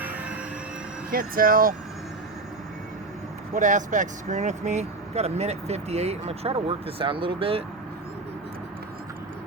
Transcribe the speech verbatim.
Can't tell what aspect's screwing with me. Got a minute fifty-eight. I'm gonna try to work this out a little bit.